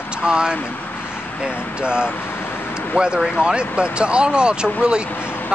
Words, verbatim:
time and, and uh, weathering on it. But uh, all in all, it's a really